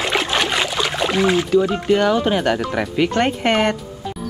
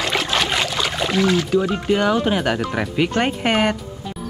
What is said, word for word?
Wih, wadidaw, ternyata ada traffic light head.